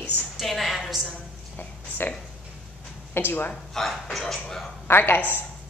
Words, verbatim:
Dana Anderson. Okay, sir. And you are? Hi, Josh Blau. All right, guys.